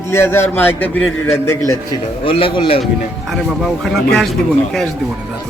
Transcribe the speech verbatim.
লিয়া যাওয়ার মা একটা বিরাট বিরাট দেখলে ছিল ওল্লা করলে হবে না। আরে বাবা ওখানে ক্যাশ দিব না, ক্যাশ দিব না।